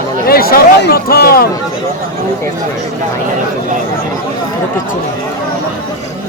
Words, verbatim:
এই সর্বপ্রথম